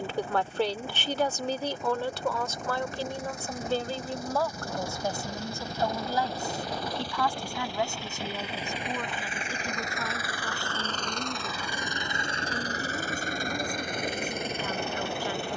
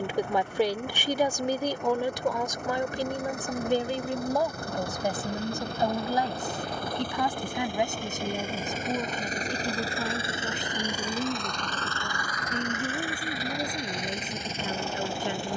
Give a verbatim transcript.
with my friend, she does me the honour to ask my opinion on some very remarkable specimens of old lace. He passed his hand restlessly over his forehead as if he were trying to brush some unbelievable. Mm-hmm, isn't it amazing? Said the gallant old gentleman.